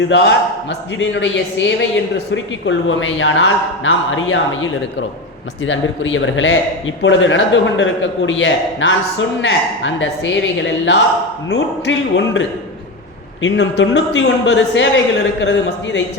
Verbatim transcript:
இதுதான் மஸ்ஜிதினுடைய சேவை என்று சுருக்கிக் கொள்வோமேயானால் நாம் அறியாமையில் இருக்கிறோம். மஸ்ஜித் அன்பிற்குரியவர்களே, இப்பொழுது நடந்து கொண்டிருக்கக்கூடிய நான் சொன்ன அந்த சேவைகள் எல்லாம் நூற்றில் ஒன்று, இன்னும் தொண்ணூற்றி ஒன்பது சேவைகள் இருக்கிறது மஸ்ஜிதை